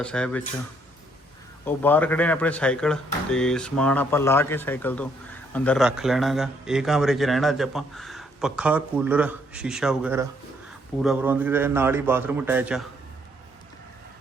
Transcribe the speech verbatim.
ਸਾਹਿਬ ਵਿੱਚ ਉਹ ਬਾਹਰ ਖੜੇ ਨੇ ਆਪਣੇ ਸਾਈਕਲ ਤੇ ਸਮਾਨ ਆਪਾਂ ਲਾ ਕੇ ਸਾਈਕਲ ਤੋਂ ਅੰਦਰ ਰੱਖ ਲੈਣਾ ਗਾ। ਇਹ ਕਮਰੇ 'ਚ ਰਹਿਣਾ ਅੱਜ ਆਪਾਂ। ਪੱਖਾ, ਕੂਲਰ, ਸ਼ੀਸ਼ਾ ਵਗੈਰਾ ਪੂਰਾ ਪ੍ਰਬੰਧ ਕੀਤਾ। ਨਾਲ ਹੀ ਬਾਥਰੂਮ ਅਟੈਚ ਆ।